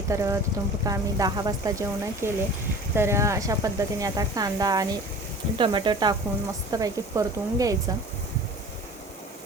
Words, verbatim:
तर तिथून पुढे आम्ही दहा वाजता जेवण केले. तर अशा पद्धतीने आता कांदा आणि टोमॅटो टाकून मस्तपैकी परतून घ्यायचं.